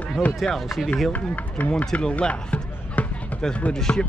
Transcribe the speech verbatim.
Hotel. See the Hilton? The one to the left. That's where the ship